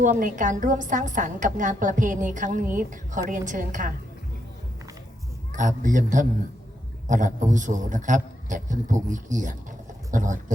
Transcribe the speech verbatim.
ร่วมในการร่วมสร้างสรรค์กับงานประเพณีครั้งนี้ขอเรียนเชิญค่ะครับเรียนท่านปลัดอาวุโสนะครับแขกท่านผู้มีเกียรติตลอด